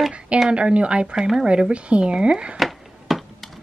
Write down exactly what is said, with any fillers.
and our new eye primer right over here.